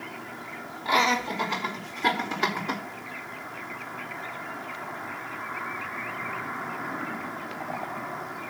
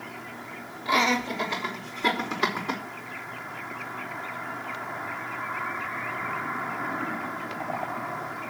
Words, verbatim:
(no speech)